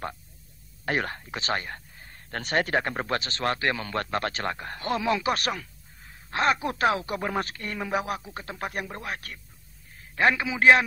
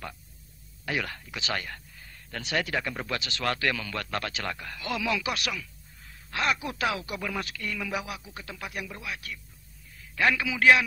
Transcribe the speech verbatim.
Pak, ayolah ikut saya. Dan saya tidak akan berbuat sesuatu yang membuat Bapak celaka. Omong kosong. Aku tahu kau bermaksud ingin membawaku ke tempat yang berwajib. Dan kemudian